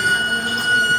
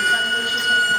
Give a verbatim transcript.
(no speech)